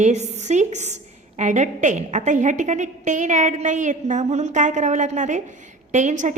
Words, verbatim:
हे six add a ten. आता ह्या ठिकाणी टेन ॲड नाही येत ना, म्हणून काय करावं लागणार आहे, टेनसाठी